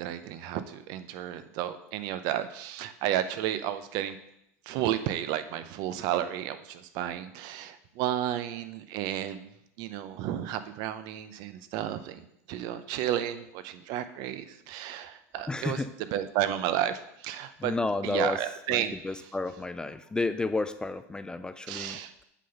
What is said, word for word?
that I didn't have to enter though any of that. I actually I was getting fully paid, like my full salary. I was just buying wine and you know happy brownies and stuff, and you know chilling, watching Drag Race. Uh, it was the best time of my life. But No, that yeah, I was like the think best part of my life. The the worst part of my life, actually.